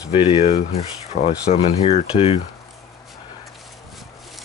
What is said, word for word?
video. There's probably some in here too.